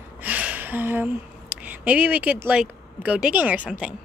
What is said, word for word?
Um, maybe we could, like, go digging or something.